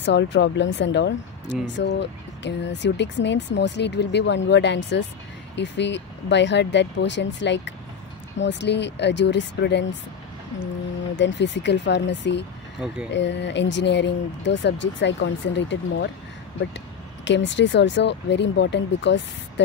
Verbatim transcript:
solve problems and all. Mm. So uh, Sutix means mostly it will be one word answers. If we by heart that portions like mostly uh, jurisprudence, um, then physical pharmacy, okay. uh, engineering, those subjects I concentrated more. But chemistry is also very important because the